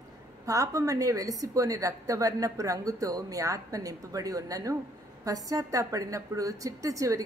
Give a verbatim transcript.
పాపమనే వెలిసిపోని రక్తవర్ణపు రంగుతో మీ ఆత్మ నింపబడి ఉన్నను పశ్చాత్తాపడినప్పుడు చిట్ట చివరి